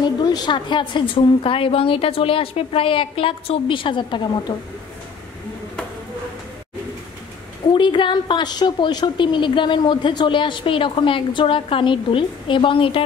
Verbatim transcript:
কানের সাথে আছে ঝুমকা এবং এটা চলে আসবে প্রায় এক লাখ চব্বিশ হাজার টাকা মতো। কুড়ি গ্রাম পাঁচশো পঁয়ষট্টি মিলিগ্রামের মধ্যে চলে আসবে এরকম এক জোড়া কানের দুল এবং এটার